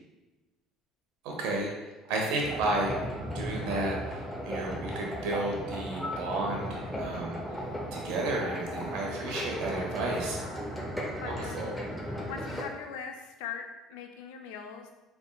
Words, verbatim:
Okay. I think by doing that, you know, we could build the bond, um, together and everything. I appreciate that advice. Wonderful. Once you have your list, start making your meals.